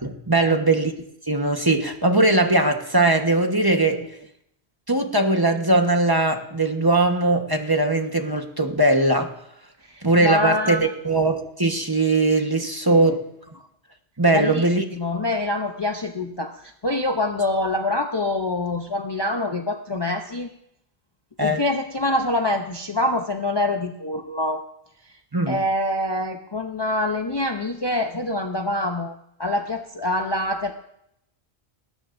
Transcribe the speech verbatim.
Bello, bellissimo, sì, ma pure la piazza, eh, devo dire che tutta quella zona là del Duomo è veramente molto bella, pure la parte Ma dei portici lì sì. sotto, bello, Bellissimo, a bellissimo. me Milano piace tutta. Poi io quando ho lavorato su a Milano quei quattro mesi, il fine Eh. settimana solamente uscivamo se non ero di turno. Mm. E con le mie amiche, sai dove andavamo? Alla piazza, alla